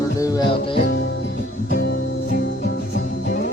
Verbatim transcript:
We're due out there.